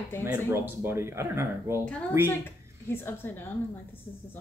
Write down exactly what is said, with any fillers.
Dancing. Made of Rob's body. I don't know. Well, kind of looks we... like he's upside down and like this is his